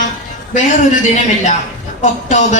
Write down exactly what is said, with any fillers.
വേറൊരു ദിനമില്ല ഒക്ടോബർ